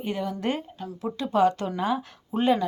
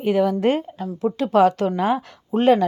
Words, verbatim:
இதை வந்து நம்ம புட்டு பார்த்தோன்னா உள்ள